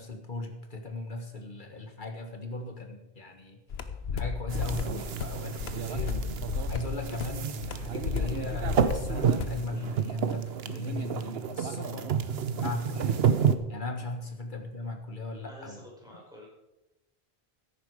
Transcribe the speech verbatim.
نفس البروجكت، بتهتموا بنفس الحاجه، فدي برضو كان يعني حاجه كويسه قوي في اوقات كتير. عايز اقول لك كمان حاجه اللي هي السنه اجمل يعني انا مش عارف سافرت قبل كده مع الكليه ولا لا.